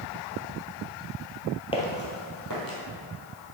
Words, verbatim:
(no speech)